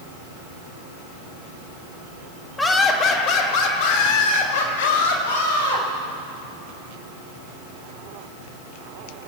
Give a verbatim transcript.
(no speech)